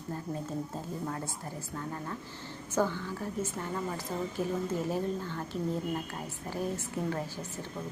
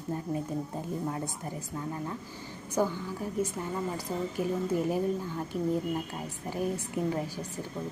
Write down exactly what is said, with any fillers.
ಹದಿನಾರನೇ ದಿನದಲ್ಲಿ ಮಾಡಿಸ್ತಾರೆ ಸ್ನಾನನ. ಸೊ ಹಾಗಾಗಿ ಸ್ನಾನ ಮಾಡಿಸೋ ಕೆಲವೊಂದು ಎಲೆಗಳನ್ನ ಹಾಕಿ ನೀರನ್ನ ಕಾಯಿಸ್ತಾರೆ. ಸ್ಕಿನ್ ರ್ಯಾಷಸ್ ಇರ್ಬೋದು,